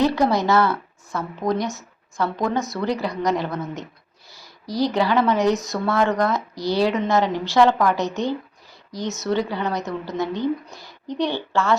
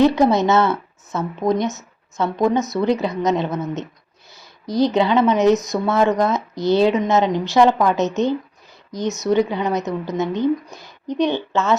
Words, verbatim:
దీర్ఘమైన సంపూర్ణ సంపూర్ణ సూర్యగ్రహంగా నిలవనుంది. ఈ గ్రహణం అనేది సుమారుగా ఏడున్నర నిమిషాల పాటు అయితే ఈ సూర్యగ్రహణం అయితే ఉంటుందండి. ఇది లాస్ట్